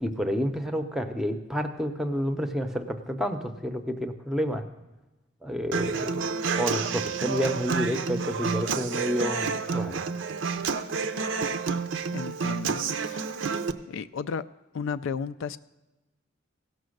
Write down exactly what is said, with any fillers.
y por ahí empezar a buscar, y ahí parte buscando el nombre sin acercarte tanto, si es lo que tienes problemas. Eh, o los profesores ya es muy directo, entonces ya es medio... Bueno. Y otra, una pregunta es,